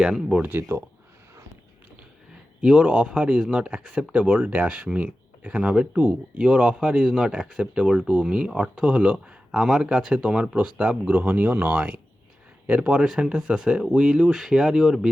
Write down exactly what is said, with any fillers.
জ্ঞান বর্জিত। Your offer is not acceptable dash me, এখানে হবে two. Your offer is not acceptable to me অর্থ হলো আমার কাছে তোমার প্রস্তাব গ্রহণীয় নয়। এর পরের সেন্টেন্স আছে উইল ইউ শেয়ার ইওর